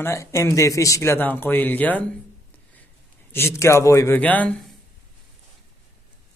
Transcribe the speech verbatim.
Mana M D F eshiklardan qo'yilgan, jitga bo'y bo'lgan